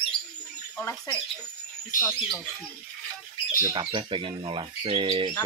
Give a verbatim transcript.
oleh sik iso dilobi. Ya kabeh pengen ngolah sik.